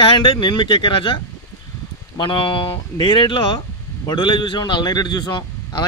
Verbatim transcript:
And నేను మీ కేకే రాజా. మనం నేరేడ్లో బడులే చూసాం, నల్ల నేరేడు చూసాం,